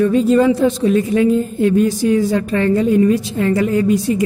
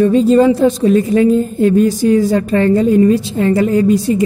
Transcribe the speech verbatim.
जो भी गिवन था उसको लिख लेंगे। A B C is a triangle in which angle A B C